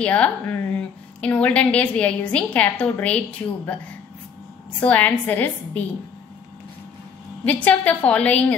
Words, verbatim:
Here um, in olden days we are using cathode ray tube. So answer is B. Which of the following